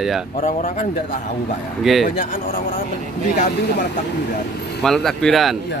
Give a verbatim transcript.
Ya. Orang-orang kan tidak tahu Pak ya. Okay. Kebanyakan orang-orang beli kambing itu malah takbiran. Malah takbiran. Iya.